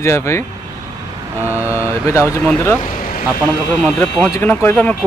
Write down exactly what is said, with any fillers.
जावाई एवं जाऊँ मंदिर आपण मंदिर पहुँचिक कह